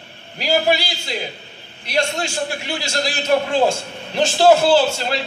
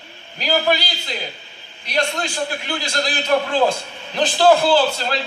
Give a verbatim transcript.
Мимо полиции, и я слышал, как люди задают вопрос: ну что, хлопцы, мои